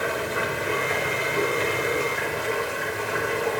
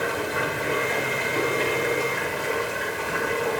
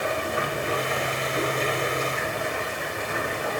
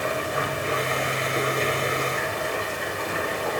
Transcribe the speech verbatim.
(no speech)